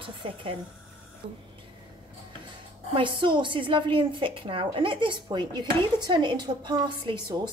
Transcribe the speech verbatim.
to thicken. My sauce is lovely and thick now, and at this point you can either turn it into a parsley sauce